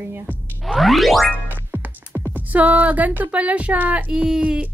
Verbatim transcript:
niya. So, ganito pala siya i